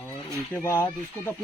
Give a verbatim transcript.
और उनके बाद इसको तो